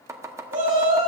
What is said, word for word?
(no speech)